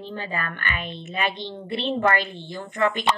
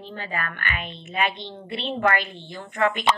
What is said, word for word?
ni Madam ay laging green barley, yung tropical